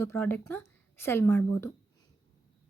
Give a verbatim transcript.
ಪ್ರಾಡಕ್ಟ್ನ ಸೆಲ್ ಮಾಡ್ಬೋದು.